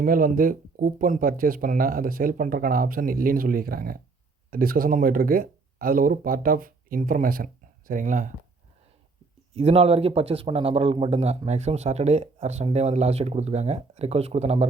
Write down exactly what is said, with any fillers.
இனிமேல் வந்து coupon purchase பண்ணினா அதை சேல் பண்ணுறதுக்கான ஆப்ஷன் இல்லைன்னு சொல்லியிருக்கிறாங்க. டிஸ்கஷன் தான் போய்ட்டுருக்கு. அதில் ஒரு பார்ட் ஆஃப் இன்ஃபர்மேஷன். சரிங்களா? இது நாள் வரைக்கும் பர்ச்சேஸ் பண்ண நபர்களுக்கு மட்டும்தான். மேக்ஸிமம் சாட்டர்டே ஆர் சண்டே வந்து லாஸ்ட் டேட் கொடுத்துருக்காங்க. ரிக்வஸ்ட் கொடுத்த நம்பர்